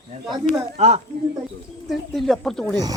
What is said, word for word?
ഇതിന്റെ അപ്പുറത്ത് കൂടി